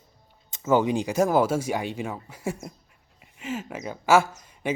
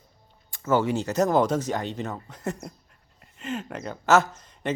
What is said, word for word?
เว้าอยู่นี่ก็เทิงเว้าเทิงสิไอพี่น้อง นะครับอ่ะ